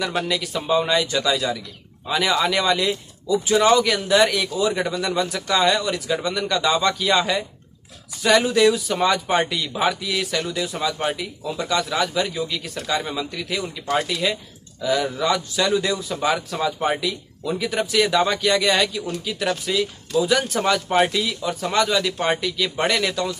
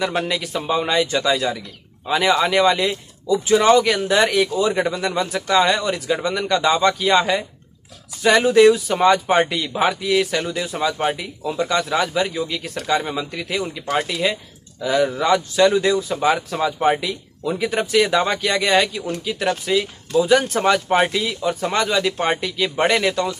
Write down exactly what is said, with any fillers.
बनने की संभावनाएं जताई जा रही है। आने आने वाले उपचुनाव के अंदर एक और गठबंधन बन सकता है और इस गठबंधन का दावा किया है सैलुदेव समाज पार्टी, भारतीय सैलुदेव समाज पार्टी। ओम प्रकाश राजभर योगी की सरकार में मंत्री थे, उनकी पार्टी है राज सैलुदेव भारत समाज पार्टी। उनकी तरफ से यह दावा किया गया है कि उनकी तरफ से बहुजन समाज पार्टी और समाजवादी पार्टी के बड़े नेताओं